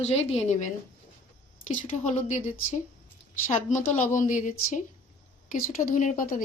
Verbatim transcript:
অনুযায়ী দিয়ে নেবেন। কিছুটা হলুদ দিয়ে দিচ্ছি, স্বাদ মতো লবণ দিয়ে দিচ্ছি, কিছুটা ধনিয়ার পাতা